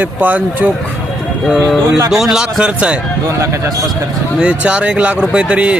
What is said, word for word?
पाच चोक दोन लाख खर्च आहे. दोन लाखाच्या आसपास खर्च म्हणजे चार एक लाख रुपये तरी